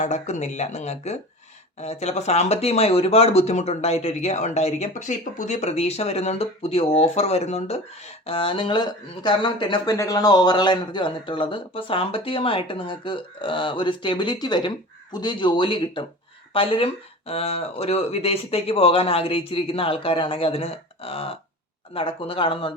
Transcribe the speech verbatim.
നടക്കുന്നില്ല. നിങ്ങൾക്ക് ചിലപ്പോൾ സാമ്പത്തികമായി ഒരുപാട് ബുദ്ധിമുട്ടുണ്ടായിട്ടിരിക്കുക ഉണ്ടായിരിക്കും പക്ഷേ ഇപ്പോൾ പുതിയ പ്രതീക്ഷ വരുന്നുണ്ട്, പുതിയ ഓഫർ വരുന്നുണ്ട്. നിങ്ങൾ കാരണം ടെൻ ഓഫ് പെൻറ്റക്കിളാണ് ഓവറോൾ എനർജി വന്നിട്ടുള്ളത്. അപ്പോൾ സാമ്പത്തികമായിട്ട് നിങ്ങൾക്ക് ഒരു സ്റ്റെബിലിറ്റി വരും, പുതിയ ജോലി കിട്ടും. പലരും ഒരു വിദേശത്തേക്ക് പോകാൻ ആഗ്രഹിച്ചിരിക്കുന്ന ആൾക്കാരാണെങ്കിൽ അതിന് നടക്കുമെന്ന് കാണുന്നുണ്ട്.